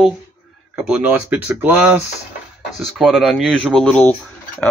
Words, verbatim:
A couple of nice bits of glass. This is quite an unusual little